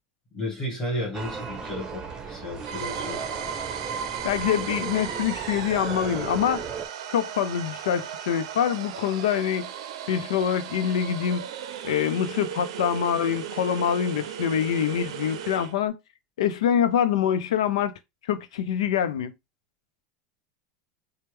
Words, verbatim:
Netflix her yerden içerikleri falan bilgisayarda paylaşıyor. Belki de bir Netflix üyeliği almalıyım ama çok fazla dijital seçenek var. Bu konuda hani birisi olarak ille gideyim, e, mısır patlağımı alayım, kolamı alayım da sinemaya gireyim, izleyeyim falan falan. Eskiden yapardım o işleri ama artık çok çekici gelmiyor.